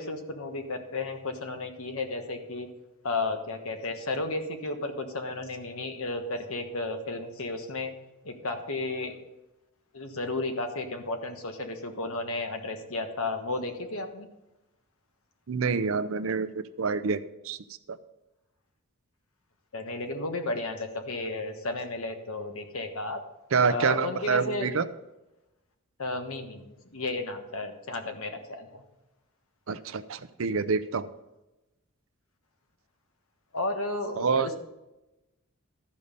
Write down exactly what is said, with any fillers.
Questions पर movie करते हैं। कुछ उन्होंने की है जैसे कि आ, क्या कहते हैं सरोगेसी के ऊपर कुछ समय उन्होंने मिमी करके एक फिल्म थी, उसमें एक काफ़ी ज़रूरी काफ़ी एक इम्पोर्टेंट सोशल इशू को उन्होंने एड्रेस किया था। वो देखी थी आपने? नहीं यार, मैंने मुझको आइडिया नहीं उस चीज़ का। नहीं, लेकिन वो भी बढ़िया है, अगर कभी समय मिले तो देखिएगा आप। क्या क्या नाम बताया मूवी का? मिमी, ये नाम था जहाँ तक मेरा ख्याल है। अच्छा अच्छा, ठीक है, देखता हूँ। और, और